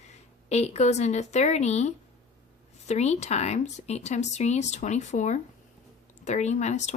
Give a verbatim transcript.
eight goes into thirty three times. eight times three is twenty-four. thirty minus twenty.